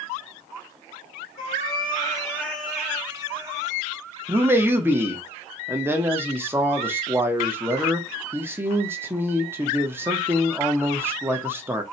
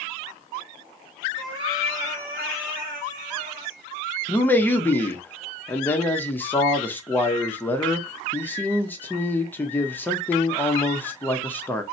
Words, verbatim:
Who may you be? And then as he saw the squire's letter, he seemed to me to give something almost like a start.